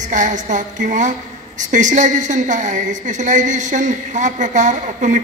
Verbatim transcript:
काय असतात किंवा स्पेशलायझेशन काय आहे. स्पेशलायझेशन हा प्रकार ऑटोमॅटिक